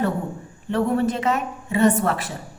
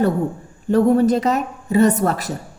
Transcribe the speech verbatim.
लघु लघु म्हणजे काय? ऱ्हस्व अक्षर.